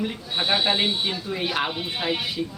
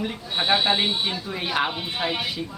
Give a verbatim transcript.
থাকাকালীন কিন্তু এই আবু সাইদ শিকদার